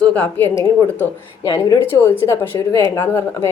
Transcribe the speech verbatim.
കാപ്പി എന്തെങ്കിലും കൊടുത്തോ? ഞാനിവരോട് ചോദിച്ചതാണ്, പക്ഷെ ഇവർ വേണ്ടാന്ന് പറഞ്ഞു